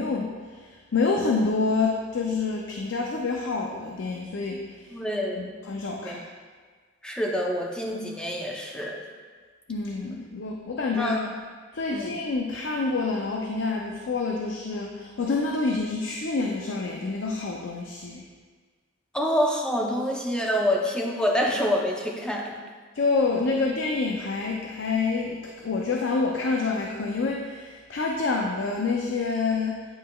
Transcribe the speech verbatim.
没有没有很多就是评价特别好的电影，所以对，很少看。是的，我近几年也是。嗯，我我感觉那最嗯，近看过的，然后评价还不错的，就是我但那都已经是去年的事儿了，就那个好东西。哦，好东西我听过，但是我没去看。就那个电影还还，我觉得反正我看了之后还可以，因为他讲的那些